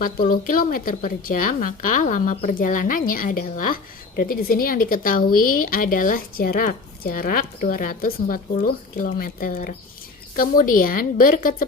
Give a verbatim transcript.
empat puluh kilometer per jam, maka lama perjalanannya adalah, berarti di sini yang diketahui adalah jarak, jarak dua ratus empat puluh kilometer. Kemudian berkecepatan